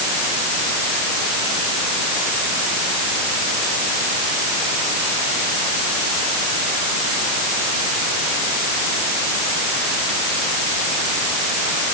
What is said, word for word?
(no speech)